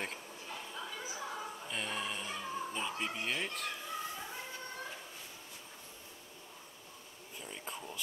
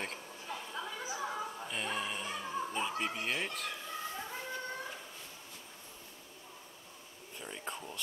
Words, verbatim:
And there's B B eight. Very cool